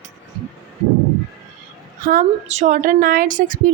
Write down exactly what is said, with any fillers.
हम shorter nights experience